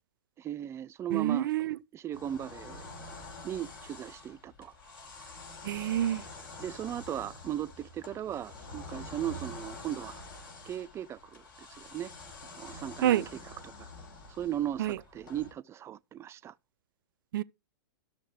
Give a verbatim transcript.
ええ、そのうーままん。シリコンバレーに駐在していたと。ええ。で、その後は戻ってきてからは、その会社のその今度は経営計画ですよね。あのさんかいめはい。計画とか、そういうののはい。策定に携わってました。うん。